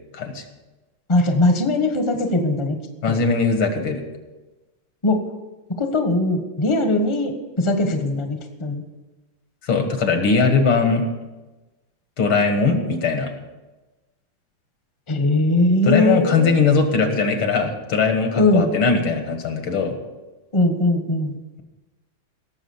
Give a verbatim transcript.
感じ。あ、じゃあ真面目にふざけてるんだね、きっと。真面目にふざけてる。もう、とことんリアルにふざけてるんだね、きっと。そう、だからリアル版ドラえもんみたいな。へー。ドラえもんを完全になぞってるわけじゃないから、ドラえもんかっこあってなみたいな感じなんだけど、うんうんうん。